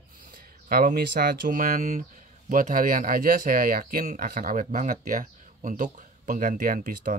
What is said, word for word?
Kalau misal cuman buat harian aja, saya yakin akan awet banget ya untuk penggantian piston.